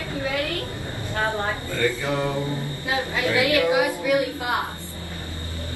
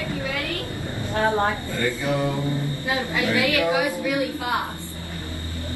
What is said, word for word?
You ready? I like this. There you go. No, are you ready? It goes really fast.